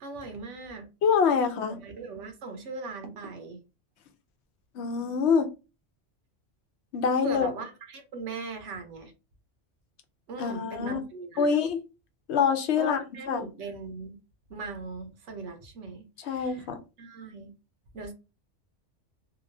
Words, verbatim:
อร่อยมากชื่ออะไรอะคะเดี๋ยวนะเดี๋ยวว่าส่งชื่อร้านไปอ๋อได้เผื่เลยอแบบว่าจะให้คุณแม่ทานไงอือ่ามเป็นมังสวิรัอุ๊ยติรอชื่อเพราะว่าร้านค่ะคุณแม่หนูเป็นมังสวิรัติใช่ไหมใช่ค่ะใช่เดี๋ยว